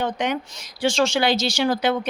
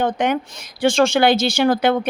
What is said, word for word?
होता है, जो सोशलाइजेशन होता है वो